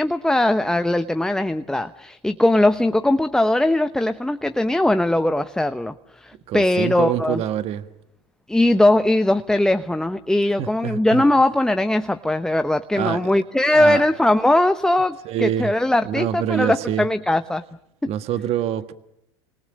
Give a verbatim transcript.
tiempo para el tema de las entradas. Y con los cinco computadores y los teléfonos que tenía, bueno, logró hacerlo. Con cinco Pero, computadores. y dos, y dos teléfonos. Y yo como que, yo no me voy a poner en esa, pues, de verdad que no. Ah, Muy chévere el ah, famoso, que sí. chévere el No, artista, pero pero lo yo escuché en sí. mi casa. Nosotros